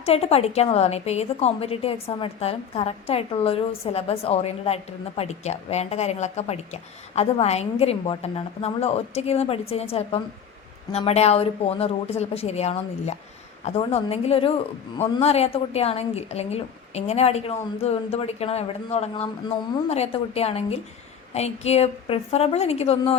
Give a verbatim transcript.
കറക്റ്റായിട്ട് പഠിക്കുക എന്നുള്ളതാണ്. ഇപ്പോൾ ഏത് കോമ്പറ്റേറ്റീവ് എക്സാം എടുത്താലും കറക്റ്റായിട്ടുള്ളൊരു സിലബസ് ഓറിയൻറ്റഡ് ആയിട്ടിരുന്ന് പഠിക്കുക, വേണ്ട കാര്യങ്ങളൊക്കെ പഠിക്കുക. അത് ഭയങ്കര ഇമ്പോർട്ടൻ്റ് ആണ്. അപ്പോൾ നമ്മൾ ഒറ്റയ്ക്ക് ഇരുന്ന് പഠിച്ചു കഴിഞ്ഞാൽ ചിലപ്പം നമ്മുടെ ആ ഒരു പോകുന്ന റൂട്ട് ചിലപ്പോൾ ശരിയാവണമെന്നില്ല. അതുകൊണ്ട് ഒന്നെങ്കിൽ ഒരു ഒന്നും അറിയാത്ത കുട്ടിയാണെങ്കിൽ, അല്ലെങ്കിൽ എങ്ങനെ പഠിക്കണം, എന്ത് എന്ത് പഠിക്കണം, എവിടെ നിന്ന് തുടങ്ങണം എന്നൊന്നും അറിയാത്ത കുട്ടിയാണെങ്കിൽ എനിക്ക് പ്രിഫറബിൾ എനിക്ക് തോന്നുന്നു